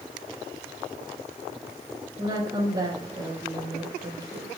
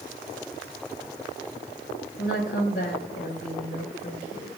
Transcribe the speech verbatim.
When I come back, I'll do